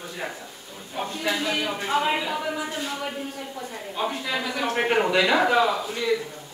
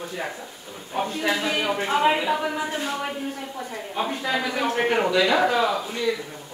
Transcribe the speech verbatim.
office टाइममा चाहिँ operator हुँदैन र उले